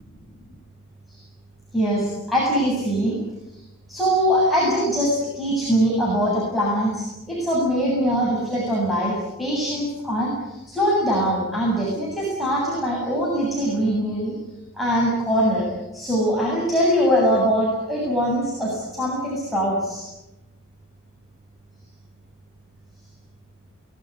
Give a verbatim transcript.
Yes, I really see. So I did just teach me about the plants. It's a made me uh, reflect on life, patience, on slowing down. I'm definitely starting my own little greenery and corner. So I will tell you about it once uh, something sprouts.